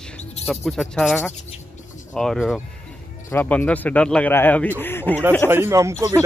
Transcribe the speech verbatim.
सब कुछ अच्छा लगा और थोड़ा बंदर से डर लग रहा है अभी। थोड़ा सही में हमको भी